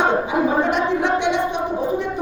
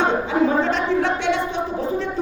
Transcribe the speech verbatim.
आणि मनगटाची रक्त